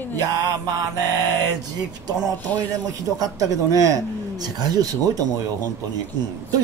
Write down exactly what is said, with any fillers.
いやーまあね、エジプトのトイレもひどかったけどね、うん、世界中すごいと思うよ本当に。うん